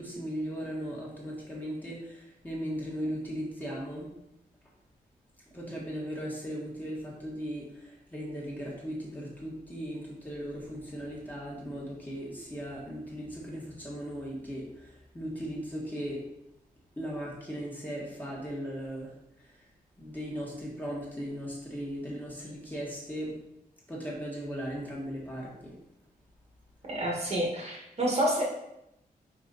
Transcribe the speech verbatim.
si migliorano automaticamente nel mentre noi li utilizziamo. Potrebbe davvero essere utile il fatto di renderli gratuiti per tutti in tutte le loro funzionalità, di modo che sia l'utilizzo che ne facciamo noi che l'utilizzo che la macchina in sé fa del, dei nostri prompt, dei nostri, delle nostre richieste, potrebbe agevolare entrambe le parti. Eh, sì, non so se